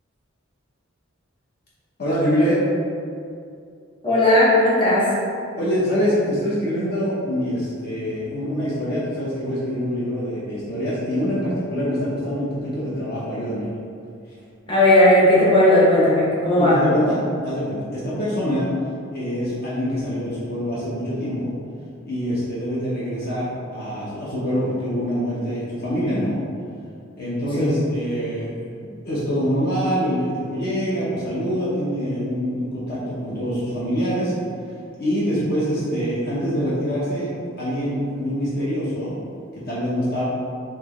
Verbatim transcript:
Hola, Juliet. Hola, ¿cómo estás? Oye, ¿sabes? Estoy escribiendo mi, este, un- una historia. Tú sabes que voy a escribir un libro de, de historias y una en particular me está costando un poquito de trabajo. Ayúdame. A ver, a ver, ¿en qué te puedo ayudar? Cuéntame, ¿cómo Mira, haz de va? cuenta, haz de cuenta. Esta persona es alguien que salió de su pueblo hace mucho tiempo y este, debe de regresar a, su a su pueblo porque hubo una muerte en su familia, ¿no? Entonces, Sí, eh, es todo normal. El, el tipo llega, pues saluda, tiene un un contacto con todos sus familiares. Y después, este, antes de retirarse, alguien muy misterioso, que tal vez no está